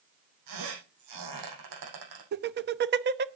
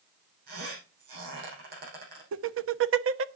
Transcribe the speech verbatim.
(no speech)